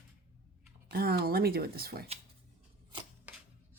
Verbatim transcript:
Oh, let me do it this way.